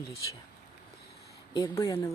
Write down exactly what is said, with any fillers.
Якби я не